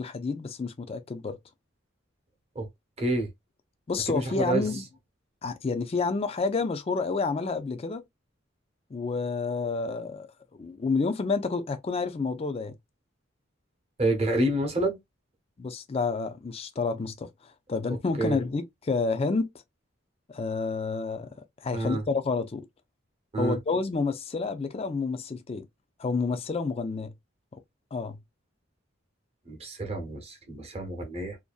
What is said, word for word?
الحديد بس مش متأكد برضه. اوكي. بص اكيد هو مش في احمد عن عز. ع- يعني في عنه حاجة مشهورة قوي عملها قبل كده، و... ومليون في المية انت كنت- هتكون عارف الموضوع ده يعني. آه، جريمة مثلا. بص لا مش طلعت مصطفى. طيب انا ممكن اوكي. اديك هنت آه... هيخليك اه. تعرفه على طول. هو اه. اتجوز ممثلة قبل كده او ممثلتين، او ممثلة ومغنية. اه. ممثلة ممثل ممثلة مغنية.